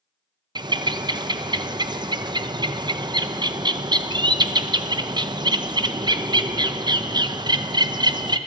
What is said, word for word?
(no speech)